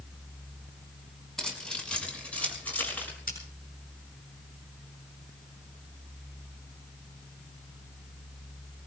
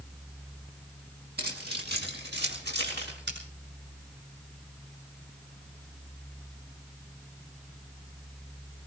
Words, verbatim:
(no speech)